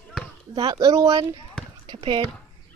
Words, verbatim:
that little one compared